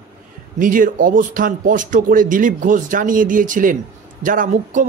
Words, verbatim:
নিজের অবস্থান স্পষ্ট করে দিলীপ ঘোষ জানিয়ে দিয়েছিলেন, যারা মুখ্যমন্ত্রী